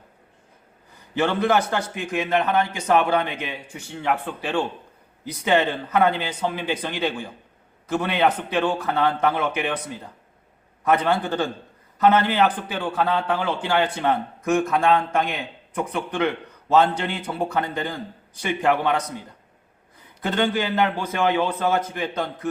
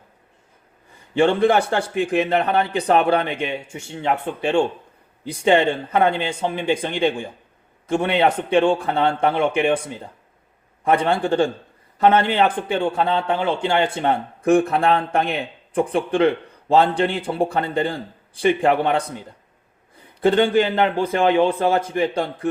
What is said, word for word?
여러분들 아시다시피 그 옛날 하나님께서 아브라함에게 주신 약속대로 이스라엘은 하나님의 선민 백성이 되고요. 그분의 약속대로 가나안 땅을 얻게 되었습니다. 하지만 그들은 하나님의 약속대로 가나안 땅을 얻긴 하였지만 그 가나안 땅의 족속들을 완전히 정복하는 데는 실패하고 말았습니다. 그들은 그 옛날 모세와 여호수아가 지도했던 그